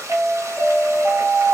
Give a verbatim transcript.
(no speech)